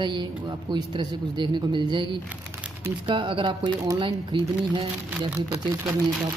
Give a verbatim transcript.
ये आपको इस तरह से कुछ देखने को मिल जाएगी। इसका अगर आपको ये ऑनलाइन ख़रीदनी है या फिर परचेज़ करनी है तो आप